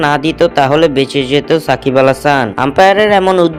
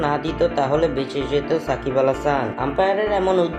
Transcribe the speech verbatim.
না দিত তাহলে বেঁচে যেত সাকিব আল হাসান। আম্পায়ারের এমন